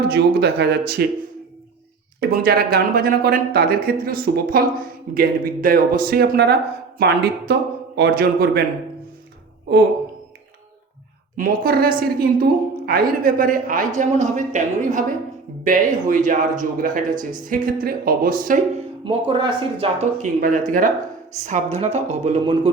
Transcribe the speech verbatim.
যোগ দেখা যাচ্ছে। এবং যারা গান বাজনা করেন তাদের ক্ষেত্রেও শুভফল, জ্ঞান বিদ্যায় অবশ্যই আপনারা পাণ্ডিত্য অর্জন করবেন। ও মকর রাশির কিন্তু আয়ের ব্যাপারে আয় যেমন হবে তেমনইভাবে ব্যয় হয়ে যাওয়ার যোগ দেখা যাচ্ছে। সেক্ষেত্রে অবশ্যই মকর রাশির জাতক কিংবা জাতিকারা সাবধানতা অবলম্বন করুন।